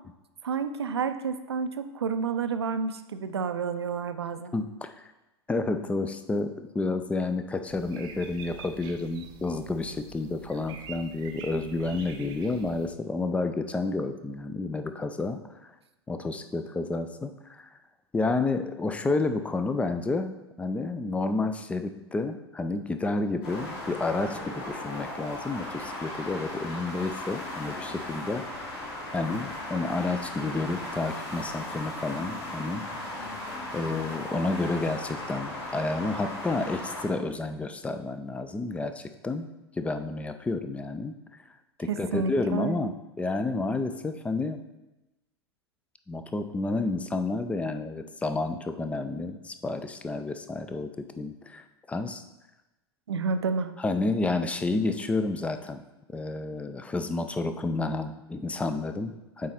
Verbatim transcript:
Sanki herkesten çok korumaları varmış gibi davranıyorlar bazen. Hıh. Evet, o, işte, biraz, yani, kaçarım ederim, yapabilirim hızlı bir şekilde falan filan diye bir öz güvenle geliyor maalesef ama daha geçen gördüm, yani, yine bir kaza, motosiklet kazası. Yani, o şöyle bir konu bence, hani, normal şeritte, hani, gider gibi bir araç gibi düşünmek lazım motosikleti de. Evet, önündeyse, hani, bir şekilde, hani, onu araç gibi görüp takip mesafeni falan, hani, eee, ona göre gerçekten ayarlı hatta ekstra özen göstermen lazım gerçekten ki ben bunu yapıyorum, yani. Dikkat Kesinlikle ediyorum öyle. ama, yani, maalesef, hani motor kullanan insanlar da, yani, evet, zaman çok önemli, siparişler vs. o dediğin tarz. Ha, değil mi? Hani, yani, şeyi geçiyorum zaten, eee, hız motoru kullanan insanların, hani